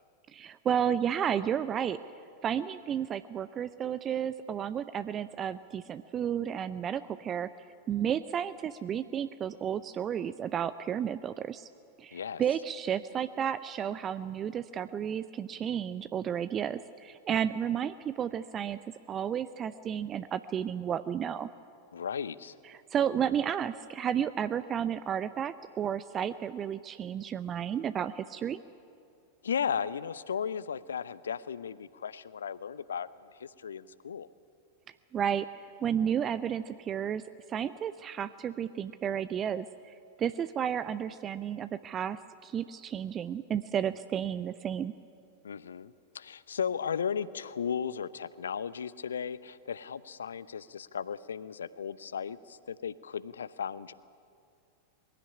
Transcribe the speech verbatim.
Well, yeah, you're right. Finding things like workers' villages, along with evidence of decent food and medical care, made scientists rethink those old stories about pyramid builders. Big Yes. shifts like that show how new discoveries can change older ideas and remind people that science is always testing and updating what we know. Right. So let me ask, have you ever found an artifact or site that really changed your mind about history? Yeah, you know, stories like that have definitely made me question what I learned about history in school. Right. When new evidence appears, scientists have to rethink their ideas. This is why our understanding of the past keeps changing instead of staying the same. hmm So, are there any tools or technologies today that help scientists discover things at old sites that they couldn't have found